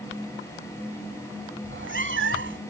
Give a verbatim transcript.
(no speech)